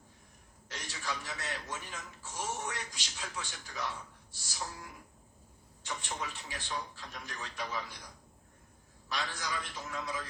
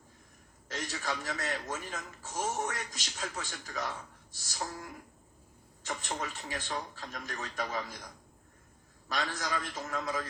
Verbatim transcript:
에이즈 감염의 원인은 거의 구십팔 퍼센트가 성 접촉을 통해서 감염되고 있다고 합니다. 많은 사람이 동남아로